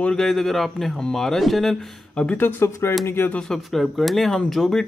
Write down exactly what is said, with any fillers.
और गाइस अगर आपने हमारा चैनल अभी तक सब्सक्राइब नहीं किया तो सब्सक्राइब कर लें। हम जो भी